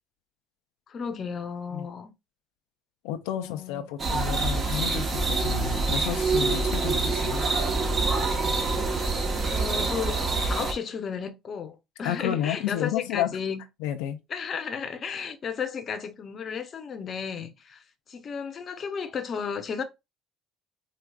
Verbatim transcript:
네. 그러게요. 어떠셨어요? 어. 보통 여행 다니실 때 여섯 시에 출근하셨어요? 저도 아홉 시에 출근을 했고 아 그러네요. 그래서 여섯 여섯 시라서 시까지 네네. 여섯 시까지 근무를 했었는데 지금 생각해 보니까 저 제가